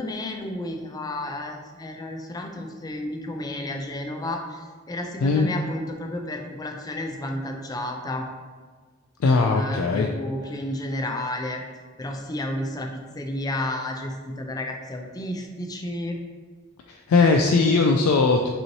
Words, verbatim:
me lui che va era al ristorante questo in Micromele a Genova, era secondo me Mm. appunto proprio per popolazione svantaggiata, Ah, ok. eh, più, più in generale, però sì, ho visto la pizzeria gestita da ragazzi autistici. Eh sì, io non so,